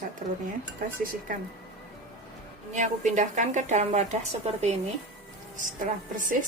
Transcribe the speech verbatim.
telurnya kita sisihkan. Ini aku pindahkan ke dalam wadah seperti ini. Setelah bersih